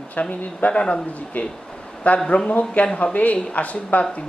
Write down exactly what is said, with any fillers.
স্বামী নির্বাণানন্দজিকে তার ব্রহ্মজ্ঞান হবে এই আশীর্বাদ তিনি